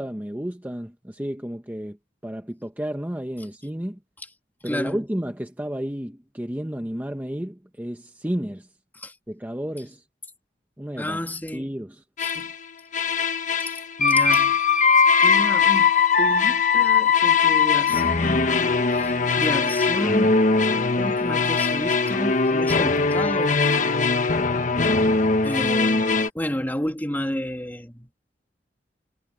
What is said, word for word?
me gustan, así como que para pipoquear, ¿no? Ahí en el cine. Pero la Claro. última que estaba ahí queriendo animarme a ir es Sinners, Pecadores, una de Ah, sí. vampiros. Mira, una, una película que, que de, ac- de acción, la última que he visto, que me haya gustado. eh, bueno, la última de,